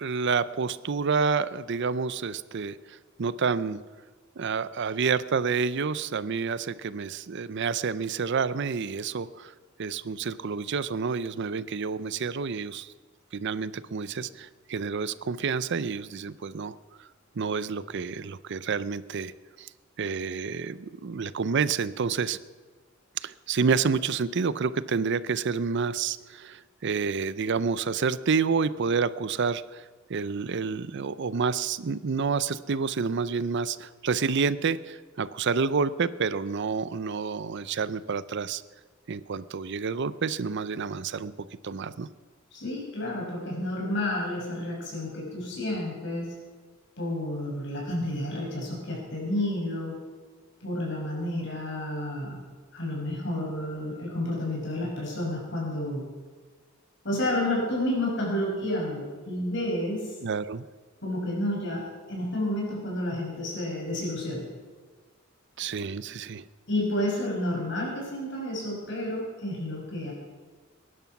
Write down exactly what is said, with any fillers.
la postura, digamos, este, no tan a abierta de ellos, a mí hace que me s me hace a mí cerrarme y eso es un círculo vicioso, ¿no? Ellos me ven que yo me cierro y ellos finalmente, como dices, genero desconfianza y ellos dicen: "Pues no, no es lo que lo que realmente, eh, le convence". Entonces, sí me hace mucho sentido, creo que tendría que ser más, eh, digamos, asertivo y poder acusar el el o o más, no asertivo, sino más bien más resiliente, acusar el golpe, pero no no echarme para atrás en cuanto llegue el golpe, sino más bien avanzar un poquito más, ¿no? Sí, claro, porque es normal esa reacción que tú sientes por la cantidad de rechazos que has tenido, por la manera, a lo mejor, el comportamiento de las personas cuando, o sea, a lo mejor tú mismo estás bloqueado y ves Claro. como que no, ya en este momento es cuando la gente se desilusiona. Sí, sí, sí. Y puede ser normal que sientas eso, pero es lo que